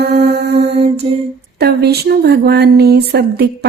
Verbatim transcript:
तो विष्णु भगवान ने सब दिक्पाल